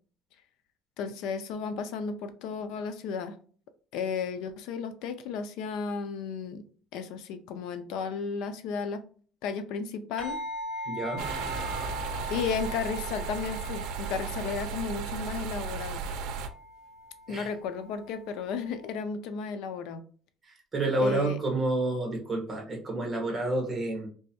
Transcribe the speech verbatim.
Entonces, eso van pasando por toda la ciudad. Eh, yo soy los tequis, lo hacían, eso sí, como en toda la ciudad, la calle principal. Ya. Y en Carrizal también fui. En Carrizal era como mucho más elaborado. No recuerdo por qué, pero era mucho más elaborado. Pero elaborado Eh, como, disculpa, es como elaborado de.